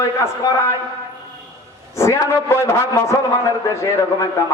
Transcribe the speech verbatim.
কাজ করায় ছিয়ানব্বই ভাগ মুসলমানের দেশে এরকম একটা